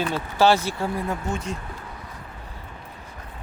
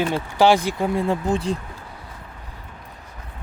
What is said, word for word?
Тими тазиками на буді.